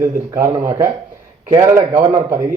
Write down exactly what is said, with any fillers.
இதன் காரணமாக கேரள கவர்னர் பதவி